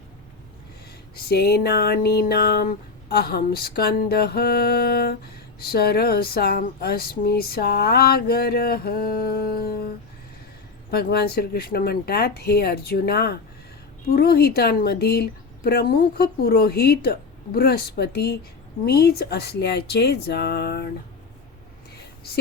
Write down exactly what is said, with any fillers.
सेनानीनाम् अहं स्कन्दः सरसाम् अस्मि सागरः. भगवान श्रीकृष्ण म्हणतात, हे अर्जुना, पुरोहितांमधील प्रमुख पुरोहित बृहस्पती मीच असल्याचे जाण.